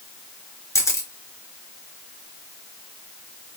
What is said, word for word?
(no speech)